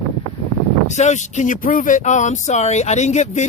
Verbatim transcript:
So can you prove it? Oh, I'm sorry. I didn't get video.